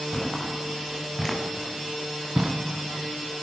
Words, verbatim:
(no speech)